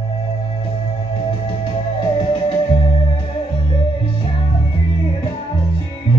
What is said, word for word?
(no speech)